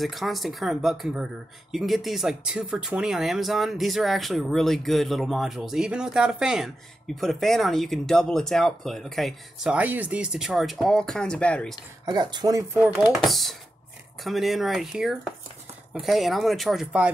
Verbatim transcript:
a constant current buck converter. You can get these like two for twenty on Amazon. These are actually really good little modules, even without a fan. You put a fan on it, you can double its output. Okay, so I use these to charge all kinds of batteries. I got twenty-four volts coming in right here. Okay, and I'm going to charge a five